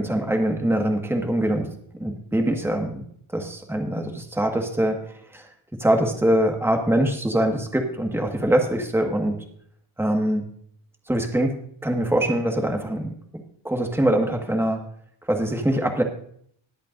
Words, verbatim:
mit seinem eigenen inneren Kind umgeht. Und ein Baby ist ja das, ein, also das zarteste, die zarteste Art, Mensch zu sein, die es gibt und die auch die verletzlichste. Und ähm, so wie es klingt, kann ich mir vorstellen, dass er da einfach ein großes Thema damit hat, wenn er quasi sich nicht ablenkt